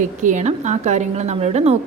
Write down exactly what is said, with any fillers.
Check ചെയ്യണം. ആ കാര്യങ്ങൾ നമ്മളിവിടെ നോക്കും.